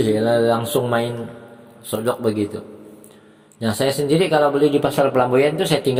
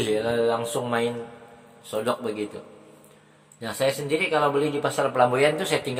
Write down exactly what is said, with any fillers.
langsung main sodok begitu. Nah saya sendiri kalau beli di pasar Pelamboyan tuh saya tinggal